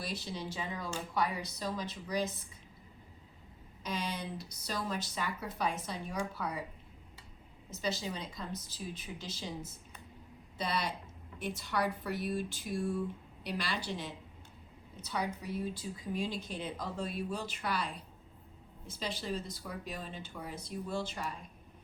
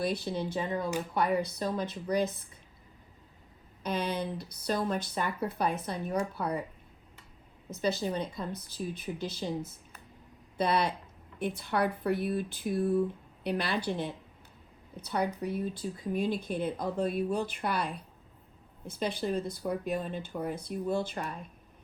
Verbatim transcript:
situation in general requires so much risk and so much sacrifice on your part, especially when it comes to traditions, that it's hard for you to imagine it. It's hard for you to communicate it, although you will try, especially with a Scorpio and a Taurus. You will try.